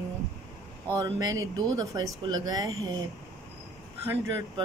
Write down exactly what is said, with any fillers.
और मैंने दो दफ़ा इसको लगाया है हंड्रेड